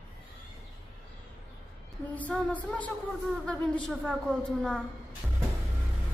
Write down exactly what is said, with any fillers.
Nisa nasıl Maşa kurtuldu da bindi şoför koltuğuna?